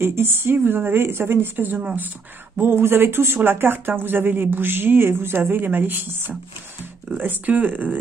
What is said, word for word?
Et ici, vous en avez, vous avez une espèce de monstre. Bon, vous avez tout sur la carte, hein, vous avez les bougies et vous avez les maléfices. Euh, Est-ce que... Euh,